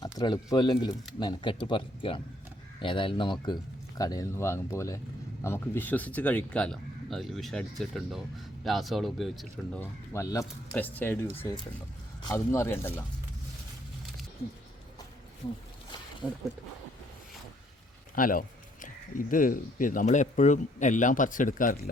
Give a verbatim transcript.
അത്ര എളുപ്പമല്ലെങ്കിലും മെനക്കെട്ട് പറിക്കുകയാണ്. ഏതായാലും നമുക്ക് കടയിൽ നിന്ന് വാങ്ങും പോലെ നമുക്ക് വിശ്വസിച്ച് കഴിക്കാമല്ലോ. അതിൽ വിഷം അടിച്ചിട്ടുണ്ടോ, രാസവളം ഉപയോഗിച്ചിട്ടുണ്ടോ, വല്ല പെസ്റ്റിസൈഡ് യൂസ് ചെയ്തിട്ടുണ്ടോ, അതൊന്നും അറിയണ്ടല്ലോ. ഹലോ, ഇത് നമ്മളെപ്പോഴും എല്ലാം പറിച്ചെടുക്കാറില്ല.